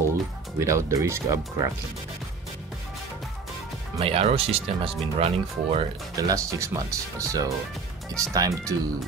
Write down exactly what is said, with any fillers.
hole without the risk of cracking. My arrow system has been running for the last six months, so it's time to